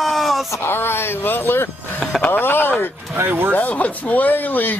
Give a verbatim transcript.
All right, Butler. All right. Hey, we're that was way legal.